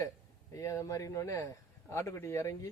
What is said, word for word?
அது மாதிரி இன்னொன்னே ஆட்டுக்குட்டி இறங்கி